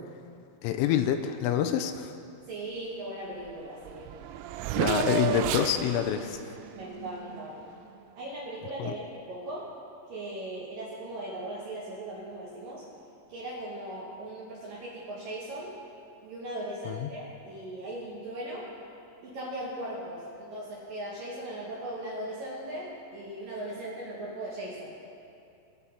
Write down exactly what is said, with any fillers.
Eh, Evil Dead, ¿la conoces? Sí, qué buena película, sí. La Evil Dead dos y la tres. Me encanta. Hay una película que vi hace poco que era así como de terror, así gracioso también como decimos, que era como un personaje tipo Jason y un Ujú. adolescente y hay un trueno y cambian cuerpos. Entonces queda Jason en el cuerpo de un adolescente y un adolescente en el cuerpo de Jason.